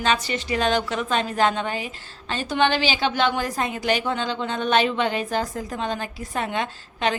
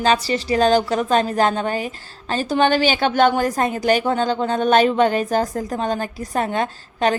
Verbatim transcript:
नाथषष्ठीला लवकरच आम्ही जाणार आहे आणि तुम्हाला मी एका ब्लॉगमध्ये सांगितलं आहे कोणाला कोणाला लाईव्ह बघायचं असेल तर मला नक्कीच सांगा, कारण